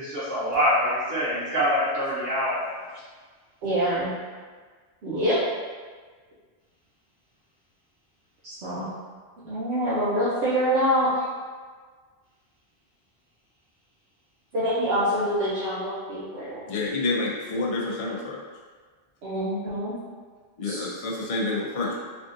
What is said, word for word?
It's just a lot, like you said, he's got like thirty hours. Yeah. Yep. So, yeah, well, we'll figure it out. Then he also did the Jungle Fever. Yeah, he did like four different soundtracks. Mm-hmm. Yeah, that's, that's the same thing with Prince.